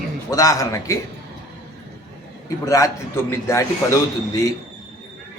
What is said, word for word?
ఉదాహరణకి ఇప్పుడు రాత్రి తొమ్మిది దాటి పదవుతుంది,